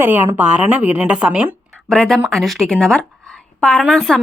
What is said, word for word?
വരെയാണ് പാരണ വീടേണ്ട സമയം. വ്രതം അനുഷ്ഠിക്കുന്നവർ പാരണാ സമയം